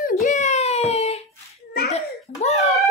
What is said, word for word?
Yeah!